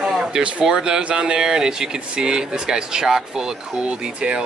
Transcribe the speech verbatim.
There's four of those on there, and as you can see, this guy's chock full of cool details.